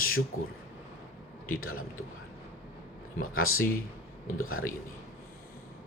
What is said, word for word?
syukur di dalam Tuhan. Terima kasih untuk hari ini.